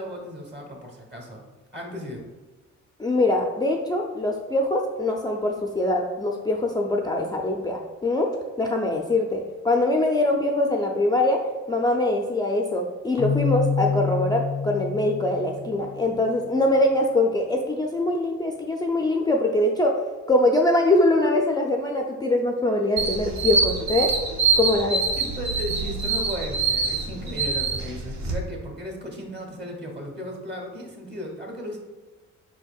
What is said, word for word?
o antes de usarlo por si acaso? Antes y... Mira, de hecho, los piojos no son por suciedad, los piojos son por cabeza limpia. ¿Mm? Déjame decirte, cuando a mí me dieron piojos en la primaria, mamá me decía eso y lo fuimos a corroborar con el médico de la esquina. Entonces, no me vengas con que es que yo soy muy limpio, es que yo soy muy limpio, porque de hecho, como yo me baño solo una vez a la semana, tú tienes más probabilidad de tener piojos, ¿eh? ¿Cómo la ves? El chiste no puede ser, es increíble lo que dices. O sea que porque eres cochina no te sale piojo, los piojos, claro, tiene sentido, claro que lo es.